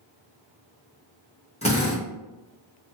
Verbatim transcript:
(no speech)